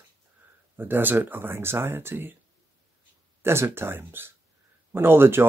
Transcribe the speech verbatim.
a desert of anxiety, desert times, when all the joy